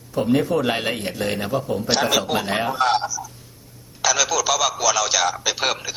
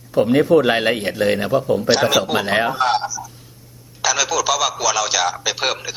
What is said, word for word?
ผมนี่พูดรายละเอียดเลยนะเพราะผมไปประสบมาแล้วท่านไม่พูดเพราะว่ากลัวเราจะไปเพิ่ม